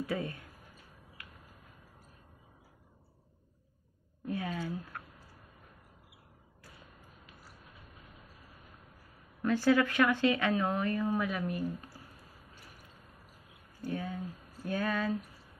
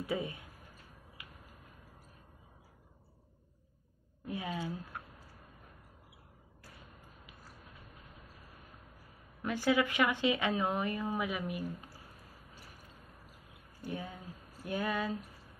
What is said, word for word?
Ito eh. Yan. Masarap siya kasi ano, yung malamig. Yan. Yan.